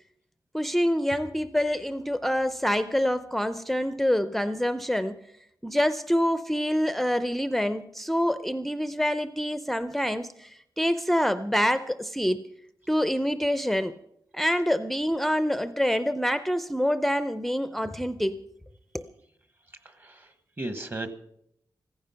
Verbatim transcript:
pushing young people into a cycle of constant uh, consumption just to feel uh, relevant. So, individuality sometimes takes a back seat to imitation, and being on trend matters more than being authentic. Yes, uh,